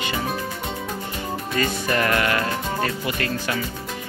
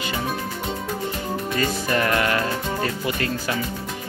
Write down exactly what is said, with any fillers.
This uh, they're putting some